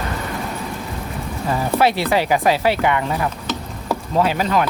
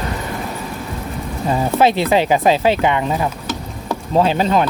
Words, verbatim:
ไฟที่ใส่กับใส่ไฟกลางนะครับบ่ให้มันห่อน